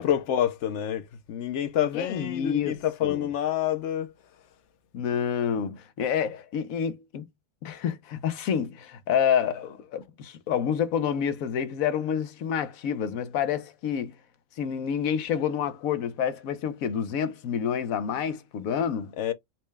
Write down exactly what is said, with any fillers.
proposta, né? Ninguém tá vendo, ninguém tá falando nada. Não. É, e, e- assim, ah, alguns economistas aí fizeram umas estimativas, mas parece que assim, ninguém chegou num acordo, mas parece que vai ser o quê? Duzentos milhões a mais por ano?